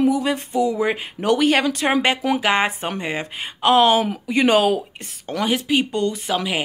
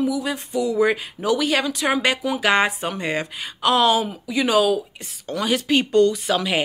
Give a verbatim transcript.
moving forward. No, we haven't turned back on God. Some have. Um, you know, on his people. Some have.